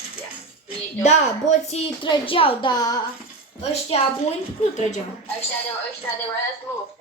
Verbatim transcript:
Da, boții trăgeau, dar ăștia buni nu trăgeau. Ăștia adevărați nu.